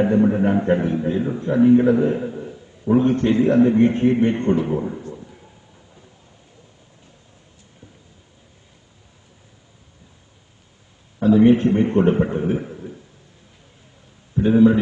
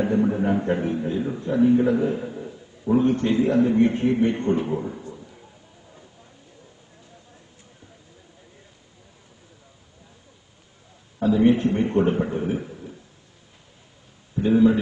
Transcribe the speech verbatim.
வேண்டும் என்று நான் கருதுகிறேன். நீங்கள் அது ஒழுங்கு செய்து அந்த முயற்சியை மேற்கொள்வோம். அந்த முயற்சி மேற்கொள்ளப்பட்டது. பிரதமருடைய